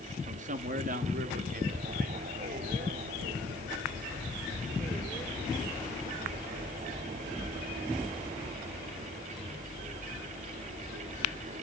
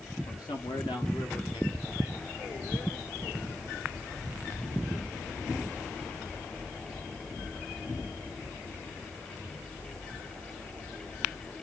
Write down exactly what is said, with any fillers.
somewhere down the river.